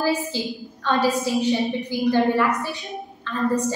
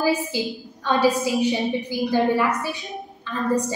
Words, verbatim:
always keep a distinction between the relaxation and the